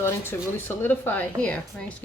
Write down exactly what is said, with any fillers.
Starting to really solidify here. Right?